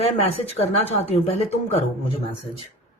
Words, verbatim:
मैं मैसेज करना चाहती हूँ, पहले तुम करो मुझे मैसेज।